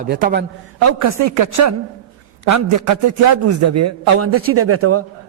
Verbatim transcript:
طبعا ئەو کەسەی کە چەند ئەم دقەتە تیا دروست دەبێت ئەوەندە چی دەبێتەوە